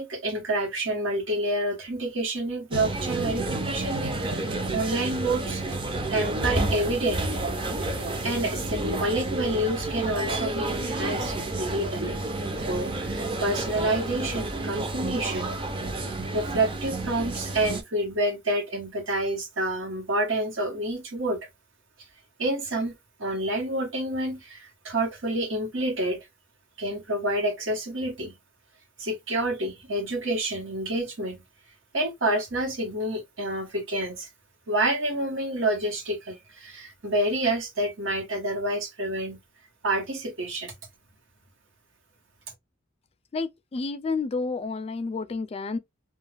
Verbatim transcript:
Encryption, multi-layer authentication and blockchain verification make online votes tamper evident, and symbolic values can also be enhanced digitally through personalization, confirmation, reflective prompts, and feedback that empathize the importance of each vote. In sum, online voting, when thoughtfully implemented, can provide accessibility, security, education, engagement, and personal significance while removing logistical barriers that might otherwise prevent participation. Like, even though online voting can